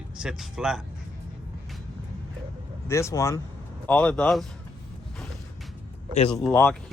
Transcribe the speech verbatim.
sits flat. This one, all it does is lock